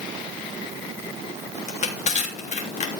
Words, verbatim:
(no speech)